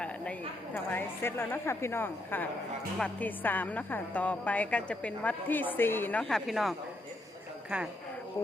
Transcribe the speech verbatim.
ในถวายเสร็จแล้วนะคะพี่น้องค่ะวัดที่สามเนาะค่ะต่อไปก็จะเป็นวัดที่สี่เนาะค่ะพี่น้องค่ะ